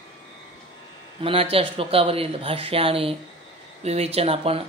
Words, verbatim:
मनाच्या श्लोकावरील भाष्य आणि विवेचन आपण